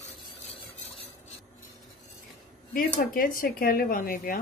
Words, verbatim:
bir paket şekerli vanilya,